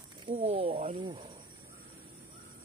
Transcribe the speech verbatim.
Waduh.